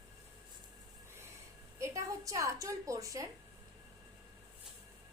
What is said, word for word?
এটা হচ্ছে আঁচল পোর্শন।